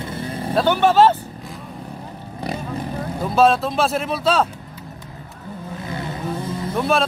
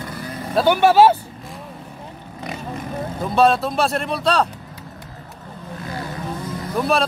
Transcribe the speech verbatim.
Natumba, boss? Tumba na tumba si Remulta. Tumba na